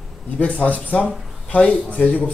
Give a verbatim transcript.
이백사십삼 파이 세제곱